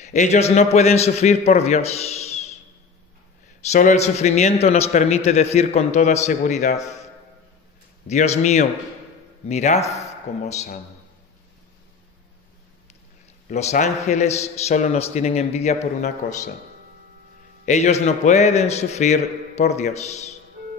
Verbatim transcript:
Ellos no pueden sufrir por Dios. Solo el sufrimiento nos permite decir con toda seguridad: Dios mío, mirad cómo os amo. Los ángeles solo nos tienen envidia por una cosa: ellos no pueden sufrir por Dios.